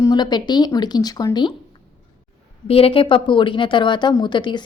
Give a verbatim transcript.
సిమ్ములో పెట్టి ఉడికించుకోండి. బీరకాయ పప్పు ఉడికిన తర్వాత మూత తీసి